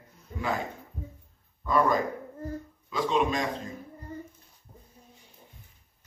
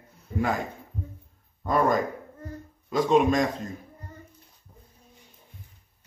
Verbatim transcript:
night. All right, let's go to Matthew.